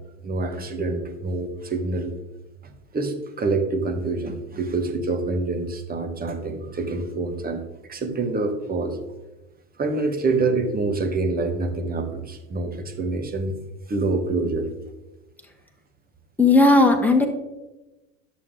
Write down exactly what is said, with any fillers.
no accident, no signal. Just collective confusion. People switch off engines, start chatting, checking phones, and accepting the pause. Five minutes later, it moves again like nothing happens. No explanation, no closure. Yeah, and